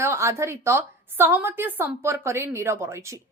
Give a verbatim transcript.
ଆଧାରିତ ସହମତି ସମ୍ପର୍କରେ ନୀରବ ରହିଛି।